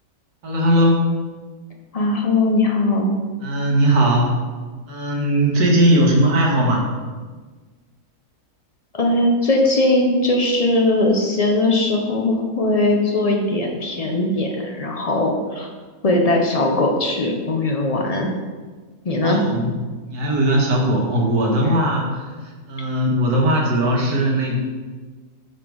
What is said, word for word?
h e l l o h e l l o 啊，Hello，你好。嗯，你好，嗯，最近有什么爱好吗？呃，最近就是闲的时候会做一点甜点，然后会带小狗去公园玩。你呢？哦，你还有一个小狗哦。我的话，嗯，我的话主要是那